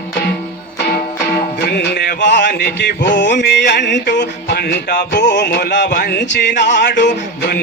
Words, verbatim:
దున్నేవానికి భూమి అంటూ పంట భూముల వంచినాడు.